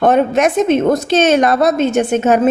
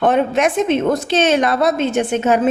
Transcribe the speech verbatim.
और वैसे भी उसके अलावा भी जैसे घर में